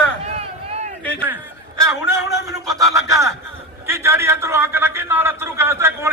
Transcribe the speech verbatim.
ਇਹ ਹੁਣੇ ਹੁਣੇ ਮੈਨੂੰ ਪਤਾ ਲੱਗਾ ਕਿ ਜਿਹੜੀ ਇੱਧਰੋਂ ਅੱਗ ਲੱਗੀ ਨਾਲ ਅਥਰੂ ਗੈਸ ਦੇ ਗੋਲੇ